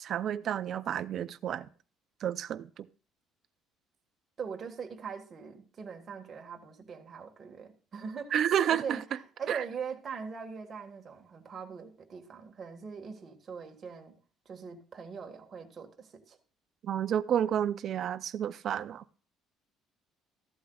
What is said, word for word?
才会到你要把它约出来的程度。对，我就是一开始基本上觉得他不是变态，我就约，而且而且约当然是要约在那种很 public 的地方，可能是一起做一件就是朋友也会做的事情，嗯，就逛逛街啊，吃个饭啊。